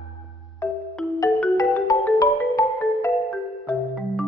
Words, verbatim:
(no speech)